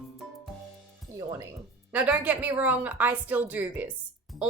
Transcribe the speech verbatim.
Yawning. Now don't get me wrong, I still do this.